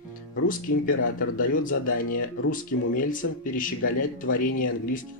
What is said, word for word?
Русский император дает задание русским умельцам перещеголять творения английских